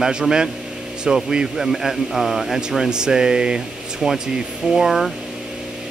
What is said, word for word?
measurement. So if we uh, enter in, say, twenty-four,